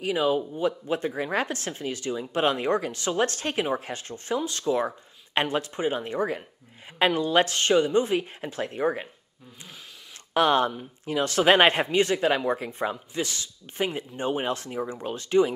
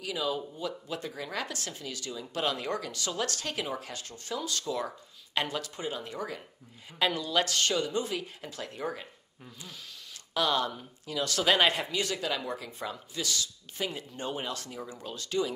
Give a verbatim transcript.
you know, what, what the Grand Rapids Symphony is doing, but on the organ. So let's take an orchestral film score and let's put it on the organ. Mm-hmm. And let's show the movie and play the organ. Mm-hmm. Um, you know, so then I'd have music that I'm working from, this thing that no one else in the organ world is doing.